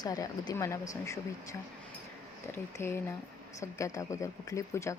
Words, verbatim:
साऱ्या अगदी मनापासून शुभेच्छा. तर इथे ना सगळ्यात अगोदर कुठली पूजा